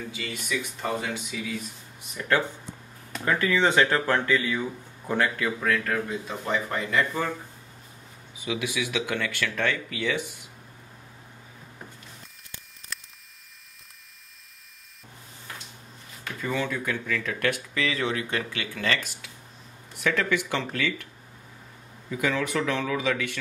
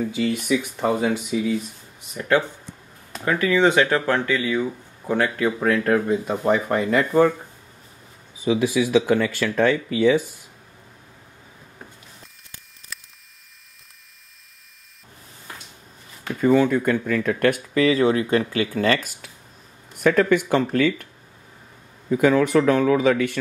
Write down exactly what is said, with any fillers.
G six thousand series setup. Continue the setup until you connect your printer with the Wi-Fi network. So this is the connection type, yes. If you want, you can print a test page or you can click next. Setup is complete. You can also download the additional